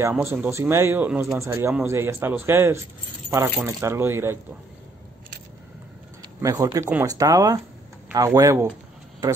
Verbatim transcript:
Quedamos en dos y medio, nos lanzaríamos de ahí hasta los headers para conectarlo directo. Mejor que como estaba, a huevo.